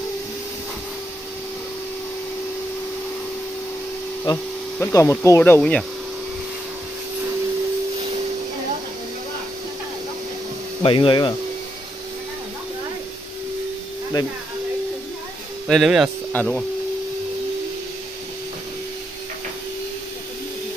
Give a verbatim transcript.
Ơ, vẫn còn một cô ở đâu ấy nhỉ? Bảy người mà. Đây đây mới là à đúng rồi.